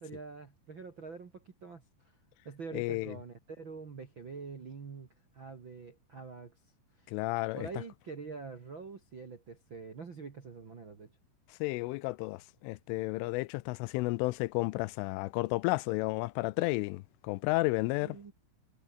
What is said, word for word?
Sí. sería, prefiero trader un poquito más. Estoy ahorita Eh, con Ethereum, B G B, Link, Aave, Avax. claro, Por estas, ahí quería Rose y L T C. No sé si ubicas esas monedas, de hecho. sí, ubica todas. Este, pero de hecho estás haciendo entonces compras a, a corto plazo, digamos, más para trading. Comprar y vender.